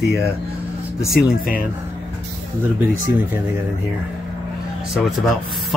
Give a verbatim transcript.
the uh, the ceiling fan, the little bitty ceiling fan they got in here. So it's about